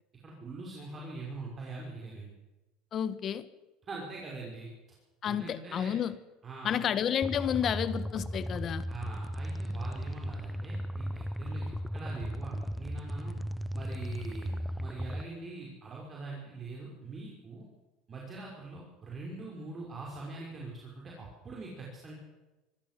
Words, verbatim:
ఇక్కడ పులులు, సింహాలు ఏమైనా ఉంటాయా అని అడిగారండి. ఓకే. అంతే కదండీ! అంతే. ఎందుకంటే అవును. ఆ! మనకు అడవులంటే ముందు అవే గుర్తొస్తాయి కదా! ఆ! అయితే వాళ్ళేమన్నారంటే, "ఈ దగ్గరలో ఎక్కడా లేవు" అన్నారు. నేనన్నాను, "మరి, మరి ఎలాగండి అడవి కదా!" అంటే, "లేదు మీకు మధ్యరాత్రుల్లో రెండు మూడు ఆ సమయానికి గాని వచ్చినట్టుంటే అప్పుడు మీకు ఖచ్చితంగా"